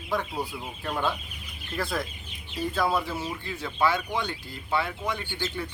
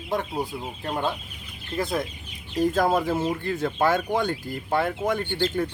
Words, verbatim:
একবার ক্লোজ হইব ক্যামেরা, ঠিক আছে। এই যে আমার যে মুরগির যে পায়ের কোয়ালিটি, পায়ের কোয়ালিটি দেখলে